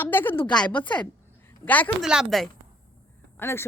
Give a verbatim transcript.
লাভ দেয় কিন্তু গায়ে, বুঝছেন? গায়ে কিন্তু লাভ দেয় অনেক।